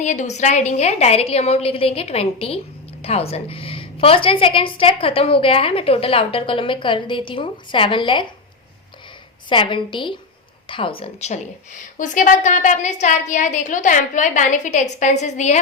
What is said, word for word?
ये दूसरा हेडिंग है, डायरेक्टली अमाउंट लिख देंगे twenty thousand. First and second step खत्म हो गया है। मैं टोटल आउटर कॉलम में कर देती हूँ सेवन लैख सेवेंटी थाउजेंड। चलिए उसके बाद कहाँ पे आपने स्टार किया है देख लो। तो एम्प्लॉय बेनिफिट एक्सपेंसेस दिए है